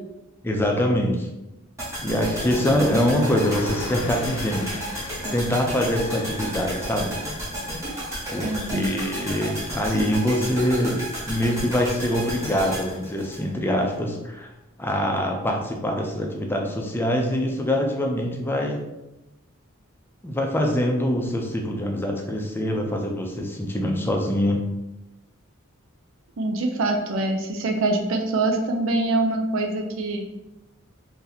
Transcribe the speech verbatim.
Exatamente. E acho que isso é é uma coisa, você se cercar de gente. Tentar fazer essa atividade, sabe? Porque aí você meio que vai ser obrigado, vamos dizer assim, entre aspas, a participar dessas atividades sociais e isso gradativamente vai, vai fazendo o seu ciclo de amizades crescer, vai fazendo você se sentir menos sozinho. De fato, é, se cercar de pessoas também é uma coisa que